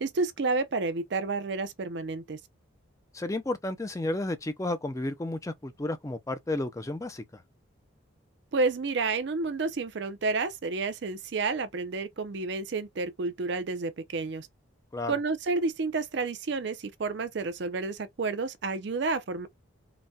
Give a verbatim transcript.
Esto es clave para evitar barreras permanentes. Sería importante enseñar desde chicos a convivir con muchas culturas como parte de la educación básica. Pues mira, en un mundo sin fronteras sería esencial aprender convivencia intercultural desde pequeños. Claro. Conocer distintas tradiciones y formas de resolver desacuerdos ayuda a formar